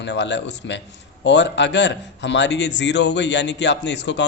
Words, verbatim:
होने वाला है उसमें। और अगर हमारी ये ज़ीरो हो गई यानी कि आपने इसको काउंट